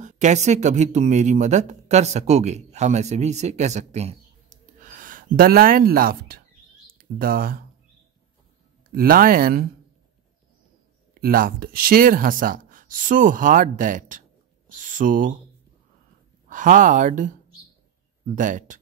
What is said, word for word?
कैसे कभी तुम मेरी मदद कर सकोगे, हम ऐसे भी इसे कह सकते हैं। The lion laughed, the lion laughed, शेर हंसा, so hard that, so hard that,